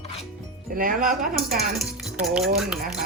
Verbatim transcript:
เสร็จแล้วเราก็ทำการคนนะคะ